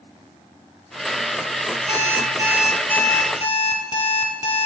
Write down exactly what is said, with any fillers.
(no speech)